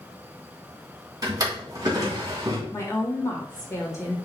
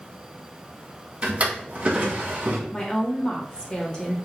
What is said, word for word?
My own moths failed to